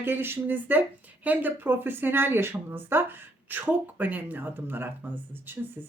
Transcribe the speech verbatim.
gelişiminizde hem de profesyonel yaşamınızda çok önemli adımlar atmanız için sizi